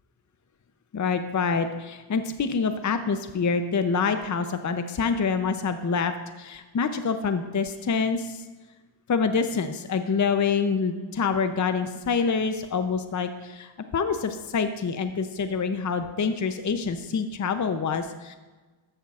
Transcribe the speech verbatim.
Right, right. And speaking of atmosphere, the lighthouse of Alexandria must have left magical from distance, from a distance, a glowing tower guiding sailors, almost like a promise of safety. And considering how dangerous Asian sea travel was,